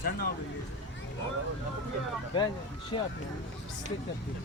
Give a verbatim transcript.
Sen ne yapıyorsun? Ben şey yapıyorum, bisiklet yapıyorum.